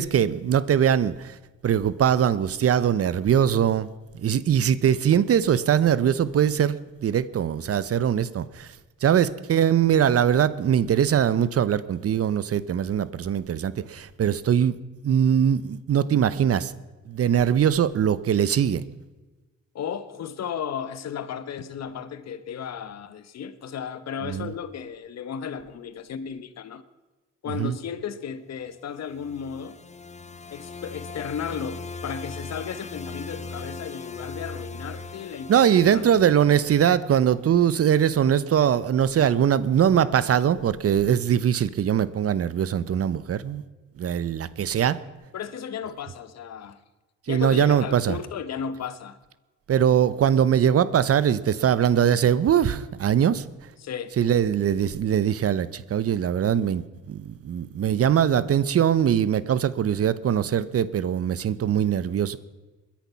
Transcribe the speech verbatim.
que no te vean preocupado, angustiado, nervioso. Y, y si te sientes o estás nervioso, puedes ser directo, o sea, ser honesto. ¿Sabes qué? Mira, la verdad me interesa mucho hablar contigo, no sé, te me haces una persona interesante, pero estoy, mmm, no te imaginas, de nervioso lo que le sigue. O justo esa es la parte, esa es la parte que te iba a decir, o sea, pero eso es lo que el lenguaje de la comunicación te indica, ¿no? Cuando uh-huh. sientes que te estás de algún modo, ex- externarlo para que se salga ese pensamiento de tu cabeza y en lugar de arruinarte. No, y dentro de la honestidad, cuando tú eres honesto, no sé, alguna, no me ha pasado, porque es difícil que yo me ponga nervioso ante una mujer, de la que sea. Pero es que eso ya no pasa, o sea. Sí, no, ya no me pasa. Punto, ya no pasa. Pero cuando me llegó a pasar, y te estaba hablando de hace uf, años, sí, sí le, le, le dije a la chica, oye, la verdad me, me llama la atención y me causa curiosidad conocerte, pero me siento muy nervioso.